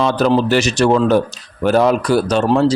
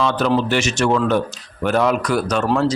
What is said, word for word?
മാത്രം ഉദ്ദേശിച്ചുകൊണ്ട് ഒരാൾക്ക് ധർമ്മം